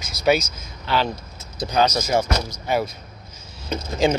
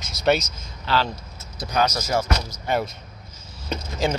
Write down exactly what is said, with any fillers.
space, and the parcel shelf comes out in the